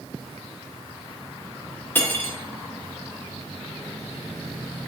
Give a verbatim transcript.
(no speech)